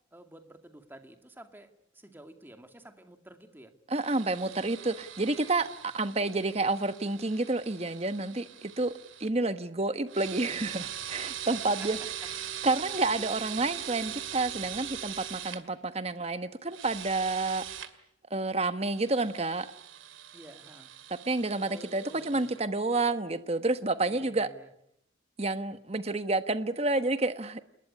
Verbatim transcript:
Oh, buat berteduh tadi itu sampai sejauh itu ya? Maksudnya sampai muter gitu ya? Heeh, sampai muter itu. Jadi kita sampai jadi kayak overthinking gitu loh. Ih, jangan-jangan nanti itu ini lagi goib lagi tempatnya. Karena nggak ada orang lain selain kita. Sedangkan di tempat makan tempat makan yang lain itu kan pada uh, rame gitu kan Kak. Iya. Nah. Tapi yang di tempat kita itu kok cuman kita doang gitu. Terus bapaknya juga iya, iya. yang mencurigakan gitu lah. Jadi kayak